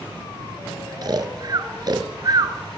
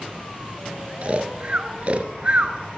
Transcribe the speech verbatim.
(no speech)